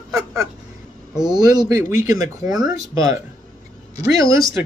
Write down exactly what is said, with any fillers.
A little bit weak in the corners, but realistically,